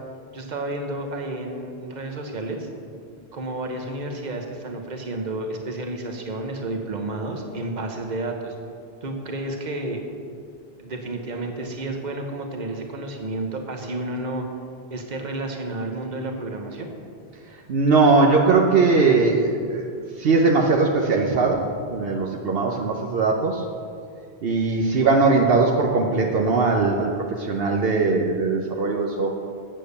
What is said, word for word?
Yo estaba viendo ahí en redes sociales como varias universidades que están ofreciendo especializaciones o diplomados en bases de datos. ¿Tú crees que definitivamente sí es bueno como tener ese conocimiento, así uno no esté relacionado al mundo de la programación? No, yo creo que sí es demasiado especializado eh, los diplomados en bases de datos y sí van orientados por completo, ¿no?, al profesional de, de desarrollo de software.